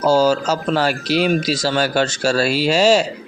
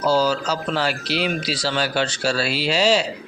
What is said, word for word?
और अपना कीमती समय खर्च कर रही है।